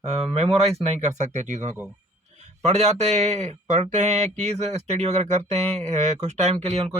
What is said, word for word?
memorise नहीं कर सकते चीज़ों को, पढ़ जाते पढ़ते हैं एक चीज़, स्टडी वगैरह करते हैं कुछ टाइम के लिए, उनको